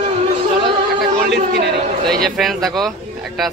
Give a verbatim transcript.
চলো একটা cold drinks কিনে নিই। তো এই যে ফ্রেন্ডস দেখো একটা